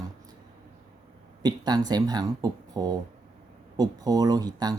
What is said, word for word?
ปิดตังเสมหังปุปโภปุปโภโลหิตัง